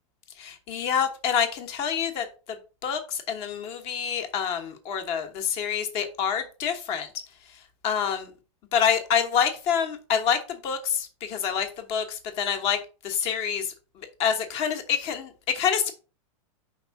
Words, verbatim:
Yep, and I can tell you that the books and the movie um, or the the series they are different. Um, but I I like them. I like the books because I like the books, but then I like the series as it kind of it can it kind of